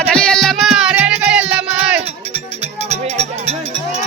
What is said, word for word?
తల్లి ఎల్లమ్మ రేణుక ఎల్లమ్మ